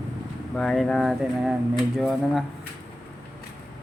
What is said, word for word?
bahay natin. Ayan, medyo ano na,